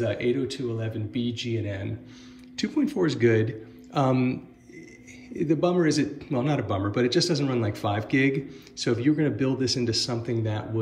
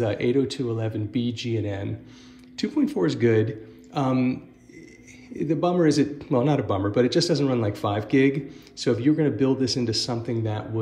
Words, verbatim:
Uh, eight oh two eleven B G and N. two point four is good. Um, the bummer is it, well, not a bummer, but it just doesn't run like five gig. So if you're going to build this into something that would